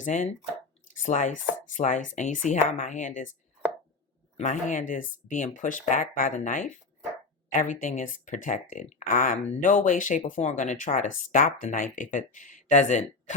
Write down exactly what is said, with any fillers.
in, slice, slice, and you see how my hand is, my hand is being pushed back by the knife. Everything is protected. I'm no way, shape, or form going to try to stop the knife if it doesn't cut